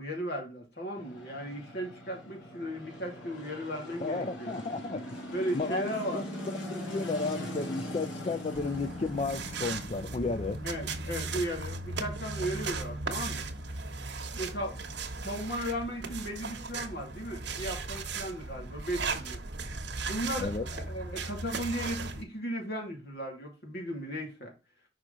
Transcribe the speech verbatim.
Uyarı verdiler, tamam mı? Yani işten çıkartmak için öyle birkaç gün uyarı vermen gerekiyor. Böyle şeyler var. Diyorlar abi sen işten çıkartma benim riski maaş koymuşlar, uyarı. Evet, evet uyarı. Birkaç gün uyarıyorlar, tamam mı? Mesela savunmanı vermek için belli bir süren var değil mi? Bir haftalık sürendir galiba, beş gün. Bunlar evet. e, kasabın diye iki güne falan düşürürler, yoksa bir gün mü neyse.